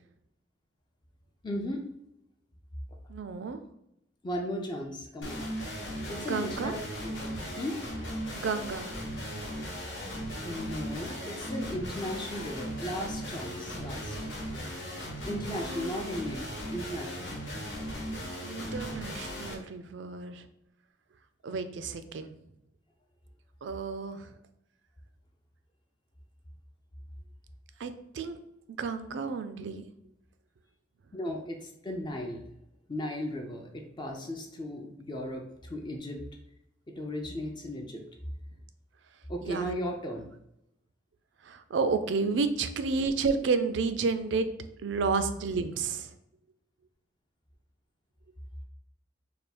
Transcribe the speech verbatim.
Mm-hmm. No. One more chance. Come on. It's a Ganga. Gujarat. Hmm? Ganga. No. It's an international word. Last chance. Last. International, not Indian. International. International river. Wait a second. Uh, I think Ganga only. No, it's the Nile. Nile River. It passes through Europe, through Egypt. It originates in Egypt. Okay, now Yeah. your turn. Oh, okay. Which creature can regenerate lost limbs?